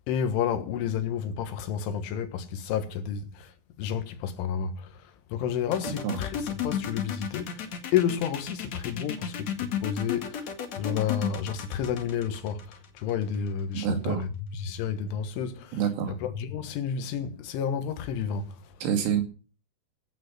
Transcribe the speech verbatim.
Et voilà, où les animaux vont pas forcément s'aventurer parce qu'ils savent qu'il y a des gens qui passent par là-bas. Donc en général, c'est très sympa si tu veux visiter. Et le soir aussi, c'est très beau parce que tu peux te poser. A, genre, c'est très animé le soir. Tu vois, il y a des, euh, des chanteurs, D'accord. des musiciens et des danseuses. Il y a D'accord. plein de gens. C'est une- c'est une- c'est un endroit très vivant. C'est c'est